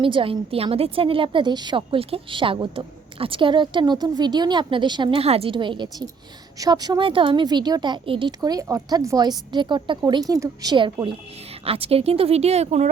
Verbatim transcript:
আমি জয়ন্তী আমাদের চ্যানেলে আপনাদের সকলকে স্বাগত। আজকে আরও একটা নতুন ভিডিও নিয়ে আপনাদের সামনে হাজির হয়ে গেছি। সব সময় তো আমি ভিডিওটা এডিট করে অর্থাৎ ভয়েস রেকর্ডটা করেই কিন্তু শেয়ার করি। আজকের কিন্তু ভিডিওয়ে কোনো